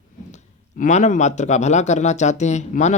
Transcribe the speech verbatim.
मानव मात्र का भला करना चाहते हैं। मानव